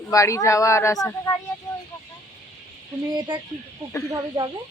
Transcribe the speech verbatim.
বাড়ি যাওয়া আর আসা। তুমি এটা কি কিভাবে যাবে?